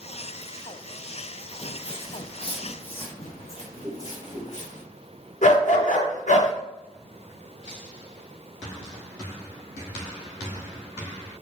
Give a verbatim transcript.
(no speech)